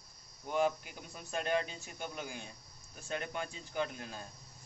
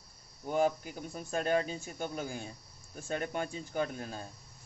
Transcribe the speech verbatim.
वो आपके कम से कम साढ़े आठ इंच के कब लगे हैं, तो साढ़े पाँच इंच काट लेना है।